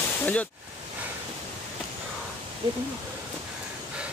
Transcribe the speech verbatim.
Lanjut.